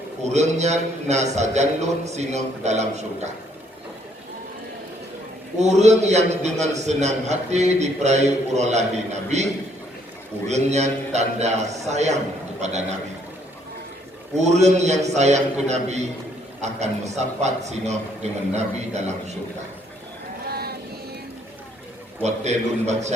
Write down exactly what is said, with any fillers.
kurangnya nasa janlun sino dalam surga. Urang yang dengan senang hati diperayu urolahi Nabi, urangnya tanda sayang kepada Nabi. Urang yang sayang ke Nabi akan mesapat sino dengan Nabi dalam surga. Watelun baca